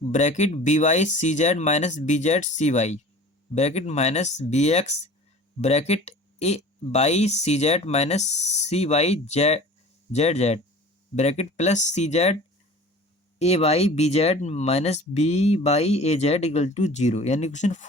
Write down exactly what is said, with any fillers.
bracket B Y C Z minus B Z C Y bracket minus B x bracket A by C Z minus C Y Z Z Z bracket plus C Z A by B Z minus B by A Z equal to zero, यानी question